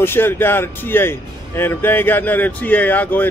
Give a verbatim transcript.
Shut it down to T A, and if they ain't got none of T A, I'll go ahead